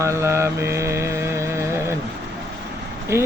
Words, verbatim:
alamin.